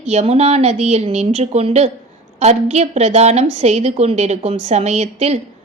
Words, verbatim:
யமுனா நதியில் நின்று கொண்டு அர்க்ய பிரதானம் செய்து கொண்டிருக்கும் சமயத்தில்